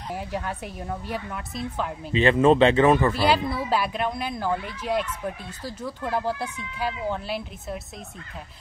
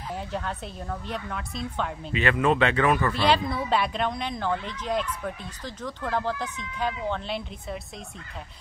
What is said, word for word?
जहाँ से you know we have not seen farming, we have no background for farming, we have no background and knowledge या expertise. तो जो थोड़ा बहुत सीखा है वो ऑनलाइन रिसर्च से ही सीखा है।